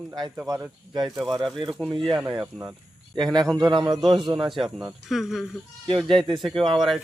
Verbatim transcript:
আইতে পারে যাইতে পারে, আপনি এরকম ইয়া নাই আপনার। এখানে এখন ধরুন আমরা দশ জন আছি আপনার, কেউ যাইতেছে কেউ আবার